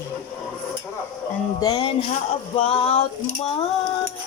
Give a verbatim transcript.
And then, how about my